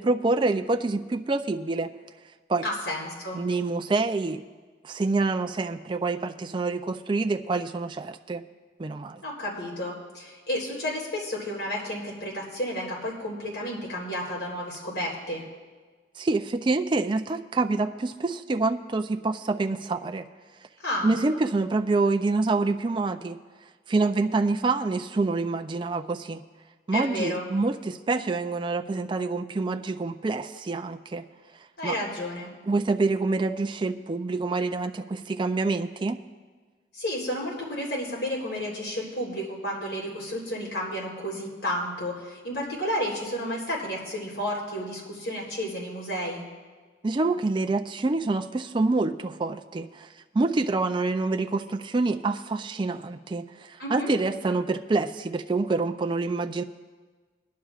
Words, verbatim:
proporre l'ipotesi più plausibile. Poi, Ha senso. nei musei segnalano sempre quali parti sono ricostruite e quali sono certe. Meno male. Ho capito. E succede spesso che una vecchia interpretazione venga poi completamente cambiata da nuove scoperte? Sì, effettivamente in realtà capita più spesso di quanto si possa pensare. Un Ah, esempio sono proprio i dinosauri piumati. Fino a vent'anni fa nessuno lo immaginava così, ma è oggi vero, molte specie vengono rappresentate con piumaggi complessi anche. hai Ma ragione. vuoi sapere come reagisce il pubblico magari davanti a questi cambiamenti? Sì, sono molto curiosa di sapere come reagisce il pubblico quando le ricostruzioni cambiano così tanto. In particolare, ci sono mai state reazioni forti o discussioni accese nei musei? Diciamo che le reazioni sono spesso molto forti. Molti trovano le nuove ricostruzioni affascinanti, altri Mhm. restano perplessi perché comunque rompono l'immaginario